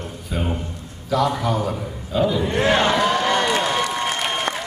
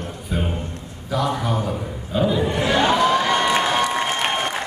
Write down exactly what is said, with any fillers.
film. Doc Holliday. Oh.